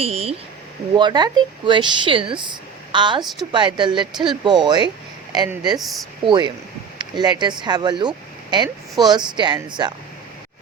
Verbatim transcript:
See, what are the questions asked by the little boy in this poem? Let us have a look in first stanza.